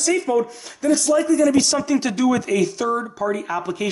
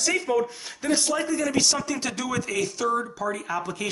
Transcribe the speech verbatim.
safe mode, then it's likely going to be something to do with a third-party application.